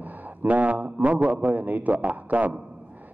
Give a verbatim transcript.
Na mambo ambayo yanaitwa ahkam